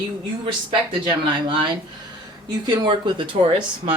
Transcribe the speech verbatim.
You, you respect the Gemini line. You can work with the Taurus.